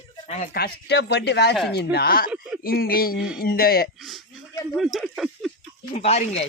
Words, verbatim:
நாங்க கஷ்டப்பட்டு வேலை செஞ்சிருந்தா இங்க இந்த பாருங்க